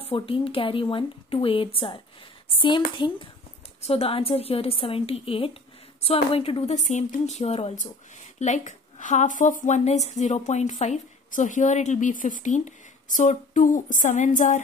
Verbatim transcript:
fourteen, carry one, two eights are. Same thing. So the answer here is seventy-eight. So I'm going to do the same thing here also. Like half of one is zero point five. So here it will be fifteen. So two sevens are